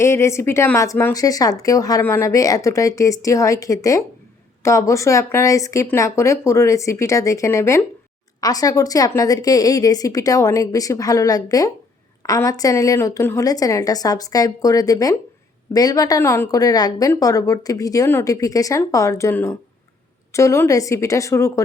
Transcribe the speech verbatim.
এই রেসিপিটা মাছ মাংসের স্বাদকেও হার মানাবে, এতটাই টেস্টি হয় খেতে। তো অবশ্যই আপনারা স্কিপ না করে পুরো রেসিপিটা দেখে নেবেন। আশা করছি আপনাদেরকে এই রেসিপিটা অনেক বেশি ভালো লাগবে। আমার চ্যানেলে নতুন হলে চ্যানেলটা সাবস্ক্রাইব করে দেবেন, বেল বাটন অন করে রাখবেন পরবর্তী ভিডিও নোটিফিকেশান পাওয়ার জন্য। চলুন রেসিপিটা শুরু করি।